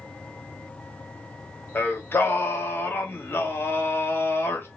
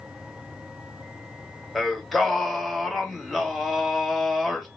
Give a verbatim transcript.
Oh God, I'm lost.